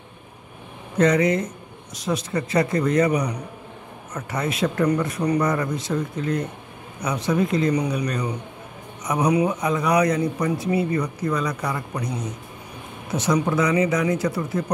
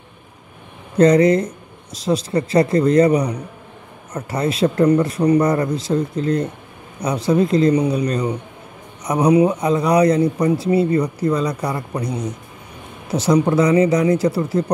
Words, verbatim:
प्यारे षष्ठ कक्षा के भैया बहन, अट्ठाईस सितंबर सोमवार अभी सभी के लिए आप सभी के लिए मंगलमय हो। अब हम लोग अलगाव यानी पंचमी विभक्ति वाला कारक पढ़ेंगे। तो संप्रदाने दाने चतुर्थी